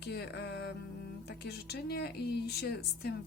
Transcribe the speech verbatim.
takie, takie życzenie i się z tym